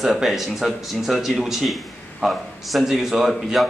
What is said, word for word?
设备、行车行车记录器，啊，甚至于说比较